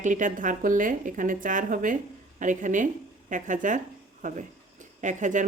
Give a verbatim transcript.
এক লিটার ধার করলে এখানে চার হবে আর এখানে এক হাজার হবে। এক হাজার